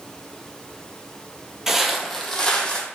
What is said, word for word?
(no speech)